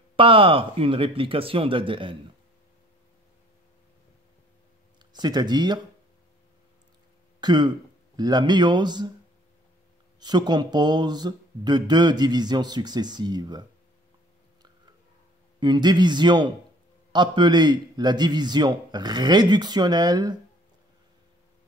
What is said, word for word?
par une réplication d'A D N. C'est-à-dire que la méiose se compose de deux divisions successives. Une division appelée la division réductionnelle